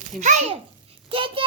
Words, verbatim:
Hayır. Dede.